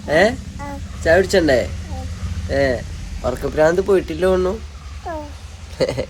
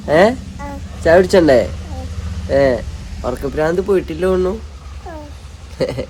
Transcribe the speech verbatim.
ഏ ചായ കുടിച്ചണ്ടേ? ഏ ഉറക്കപ്രാന്ത് പോയിട്ടില്ല ഒന്നും.